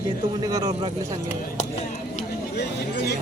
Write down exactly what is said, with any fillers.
हे तो म्हणजे करावं लागले सांगेल